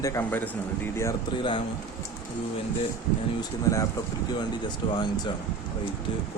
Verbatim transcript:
ഇതിൻ്റെ കമ്പാരിസനാണ്. D D R three Ram ഒരു എൻ്റെ ഞാൻ യൂസ് ചെയ്യുന്ന ലാപ്ടോപ്പിലേക്ക് വേണ്ടി ജസ്റ്റ് വാങ്ങിച്ചതാണ്. റേറ്റ്